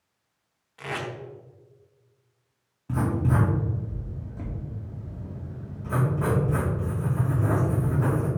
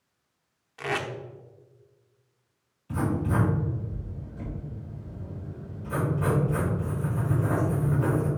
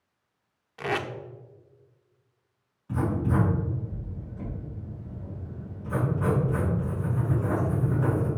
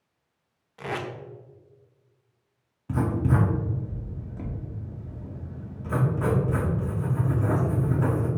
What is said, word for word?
(no speech)